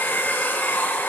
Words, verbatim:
(no speech)